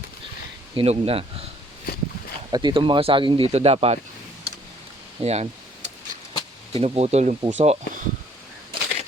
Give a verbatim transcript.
hinog na. At itong mga saging dito dapat, ayan, pinuputol yung puso.